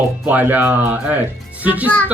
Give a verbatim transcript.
Hoppala. Evet. sekiz